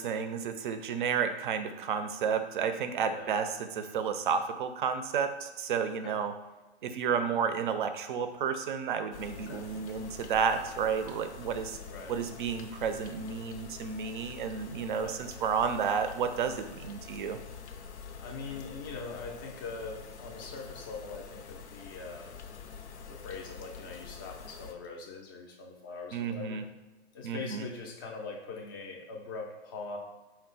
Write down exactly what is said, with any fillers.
things. It's a generic kind of concept. I think at best it's a philosophical concept. So, you know, if you're a more intellectual person, I would maybe lean into that, right? Like, what is what does being present mean to me? And, you know, since we're on that, what does it mean to you? I mean, you know, I think uh, on a surface level, I think of the uh, the phrase of, like, you know, you stop and smell the roses or you smell the flowers. Mm-hmm. It's mm-hmm. basically just kind of like putting a abrupt pause